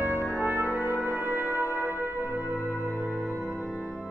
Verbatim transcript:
(no speech)